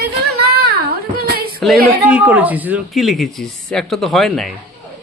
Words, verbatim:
তাহলে এগুলো কি করেছিস, কি লিখেছিস? একটা তো হয় নাই।